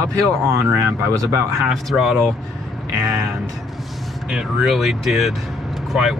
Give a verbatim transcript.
Uphill on-ramp, I was about half throttle, and it really did quite